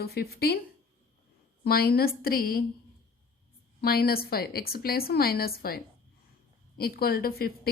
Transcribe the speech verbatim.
fifteen minus three minus five, x place minus five equal to fifteen.